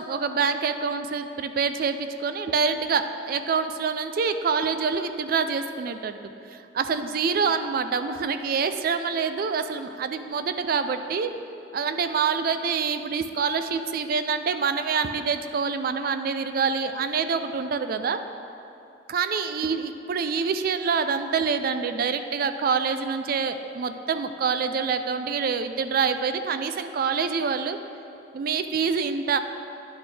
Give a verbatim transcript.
ఒక bank accounts prepare చేయించుకొని డైరెక్ట్‌గా అకౌంట్స్‌లో నుంచి కాలేజోళ్ళు విత్‌డ్రా చేసుకునేటట్టు. అసలు జీరో అనమాట. మనకి ఏ శ్రమ లేదు. అసలు అది మొదట కాబట్టి అంటే మామూలుగా అయితే ఇప్పుడు ఈ స్కాలర్‌షిప్స్ ఇవేందంటే మనమే అన్నీ తెచ్చుకోవాలి, మనమే అన్నీ తిరగాలి అనేది ఒకటి ఉంటది కదా! కానీ ఈ ఇప్పుడు ఈ విషయంలో అదంతా లేదండి. డైరెక్ట్‌గా కాలేజీ నుంచే మొత్తం కాలేజోళ్ళ అకౌంట్‌కి విత్‌డ్రా అయిపోయేది. కనీసం కాలేజీ వాళ్ళు మీ ఫీజు ఇంత